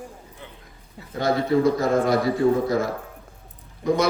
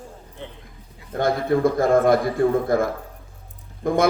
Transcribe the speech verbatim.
राजे तेवढं करा, राजे तेवढं करा. मग मला